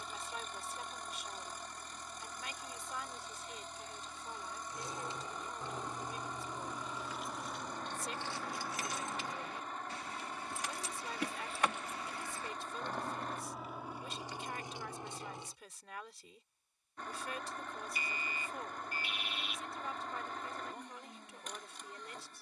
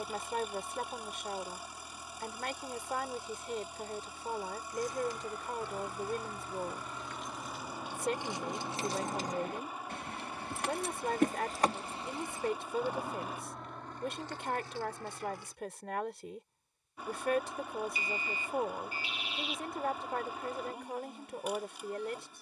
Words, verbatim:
Maslova a slap on the shoulder, and making a sign with his head for her to follow, led her into the corridor of the women's ward. Secondly, she went on reading, when Maslova's advocate, in his speech for the defence, wishing to characterise Maslova's personality, referred to the causes of her fall, he was interrupted by the President calling him to order for the alleged